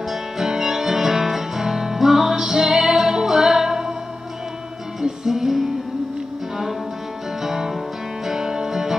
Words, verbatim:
Wanna share the world with you.